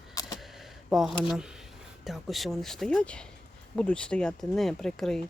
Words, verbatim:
пагана. Так, ось вони стоять. Будуть стояти не прикриті.